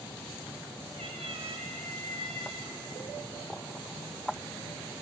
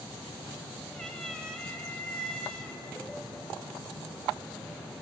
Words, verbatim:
(no speech)